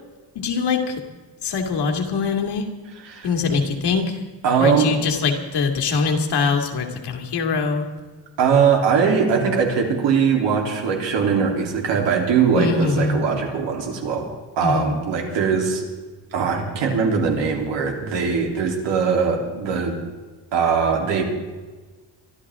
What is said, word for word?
do you like psychological anime? Things that make you think? Um, or do you just like the, the shonen styles where it's like I'm a hero? Uh, I I think I typically watch like shonen or isekai, but I do like the Mm-hmm. psychological ones as well. Mm-hmm. Um, like there's uh, I can't remember the name where they there's the the uh they